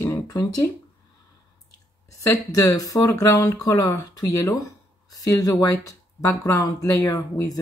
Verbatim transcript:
and twenty. Set the foreground color to yellow. Fill the white background layer with